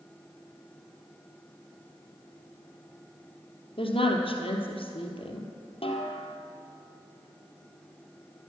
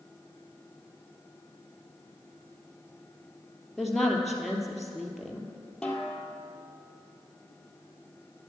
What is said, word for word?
There's not a chance of sleeping.